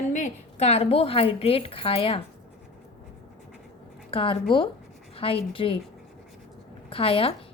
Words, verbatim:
में कार्बोहाइड्रेट खाया, कार्बोहाइड्रेट खाया